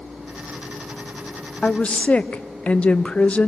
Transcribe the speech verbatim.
I was sick and in prison.